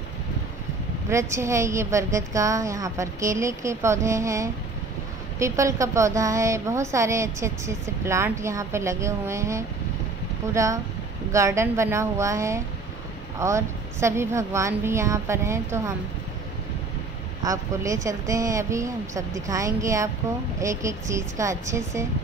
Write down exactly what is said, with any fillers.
वृक्ष है ये बरगद का। यहाँ पर केले के पौधे हैं, पीपल का पौधा है, बहुत सारे अच्छे अच्छे से प्लांट यहाँ पे लगे हुए हैं। पूरा गार्डन बना हुआ है और सभी भगवान भी यहाँ पर हैं। तो हम आपको ले चलते हैं, अभी हम सब दिखाएंगे आपको एक एक चीज़ का अच्छे से।